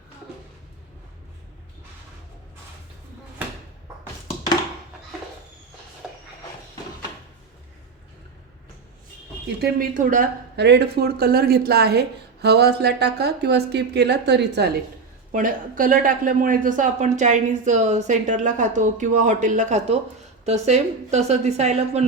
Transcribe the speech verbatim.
इथे मी थोडा red food colour घेतला आहे. हवा असला टाका किंवा स्किप केला तरी चालेल, पण कलर टाकल्यामुळे जसं आपण चायनीज सेंटरला खातो किंवा हॉटेलला खातो तर सेम तसं दिसायला पण